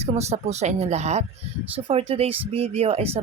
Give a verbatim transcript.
Kumusta po sa inyo lahat? So for today's video ay sa